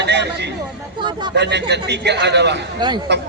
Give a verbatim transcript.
Energi dan yang ketiga adalah